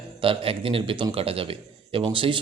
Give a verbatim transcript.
তার একদিনের বেতন কাটা যাবে এবং সেই